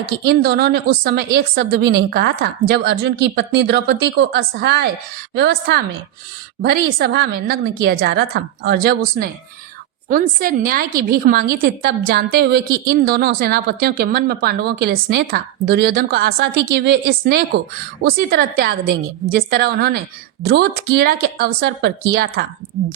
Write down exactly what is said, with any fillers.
कि इन दोनों ने उस समय एक शब्द भी नहीं कहा था। जब अर्जुन की पत्नी द्रौपदी को असहाय व्यवस्था में भरी सभा में नग्न किया जा रहा था और जब उसने उनसे न्याय की भीख मांगी थी, तब जानते हुए कि इन दोनों सेनापतियों के मन में पांडवों के लिए स्नेह था, दुर्योधन को आशा थी कि वे इस स्नेह को उसी तरह त्याग देंगे जिस तरह उन्होंने ध्रुव कीड़ा के अवसर पर किया था।